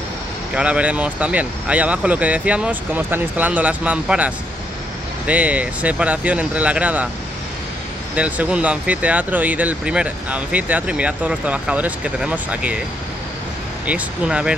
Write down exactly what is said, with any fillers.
que ahora veremos también. Ahí abajo lo que decíamos, cómo están instalando las mamparas de separación entre la grada del segundo anfiteatro y del primer anfiteatro. Y mirad todos los trabajadores que tenemos aquí, ¿eh? Es una verdad.